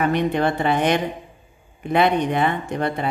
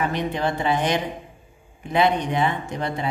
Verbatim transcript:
también te va a traer claridad, te va a traer